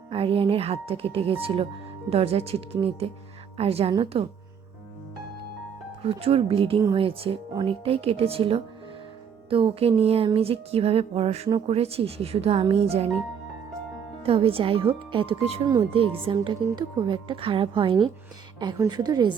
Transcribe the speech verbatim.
আরিয়ানের হাতটা কেটে গেছিল দরজার ছিটকিনিতে। আর জানো তো, প্রচুর ব্লিডিং হয়েছে, অনেকটাই কেটেছিল। তো ওকে নিয়ে আমি যে কিভাবে পড়াশুনো করেছি সে শুধু আমিই জানি। তবে যাই হোক, এত কিছুর মধ্যে এক্সামটা কিন্তু খুব একটা খারাপ হয়নি। এখন শুধু